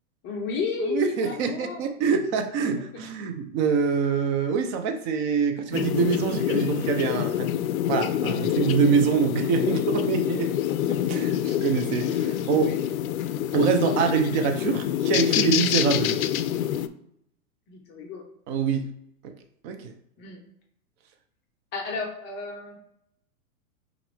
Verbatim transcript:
Oui, Oui. bravo. Euh, oui, c'est en fait, c'est quand tu m'as dit deux maisons, j'ai j'ai compris qu'il y avait un, un- voilà, un film de maison, donc non, mais je connaissais. On, on reste dans art et littérature. Qui a écrit Les Misérables? Victor Hugo. Ah oui. Ok. Ok. Hmm. Alors, euh,